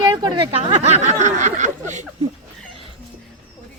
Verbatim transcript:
ಹೇಳ್ಕೊಡ್ಬೇಕಾ?